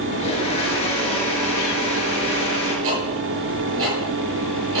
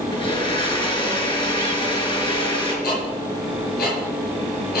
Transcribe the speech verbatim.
(no speech)